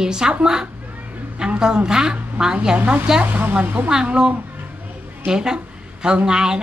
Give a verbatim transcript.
Chịu sống á, ăn tương tháng, mà giờ nó chết thôi mình cũng ăn luôn. Vậy đó, thường ngày đó.